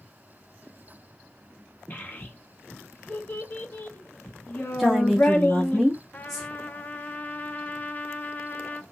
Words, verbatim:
You're Don't I make running. you love me?